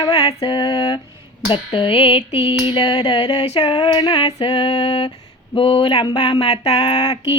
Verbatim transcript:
वास भक्त येतील दर्शनास। बोल अंबा माता की